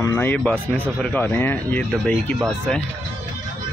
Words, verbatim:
हम ना ये बस में सफ़र कर रहे हैं। ये दुबई की बस है।